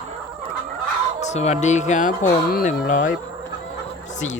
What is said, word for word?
สวัสดีครับผมหนึ่งร้อยสี่